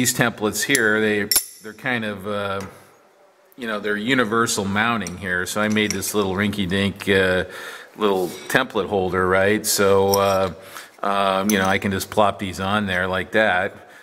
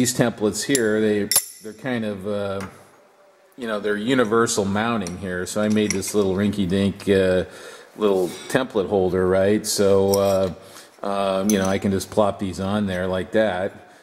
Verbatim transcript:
These templates here, they, they're kind of, uh, you know, they're universal mounting here. So I made this little rinky-dink uh, little template holder, right? So, uh, um, you know, I can just plop these on there like that.